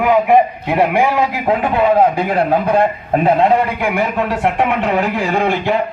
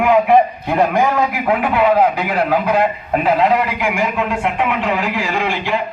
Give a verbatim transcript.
இதை மேல் நோக்கி கொண்டு போவாங்க அப்படிங்கிற நம்புறேன். அந்த நடவடிக்கை மேற்கொண்டு சட்டமன்ற வருகை எதிரொலிக்க